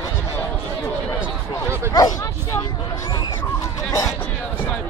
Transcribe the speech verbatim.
Attention.